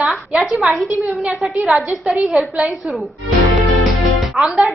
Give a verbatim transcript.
याची माहिती मिळविण्यासाठी राज्यस्तरीय हेल्पलाईन सुरू. आमदार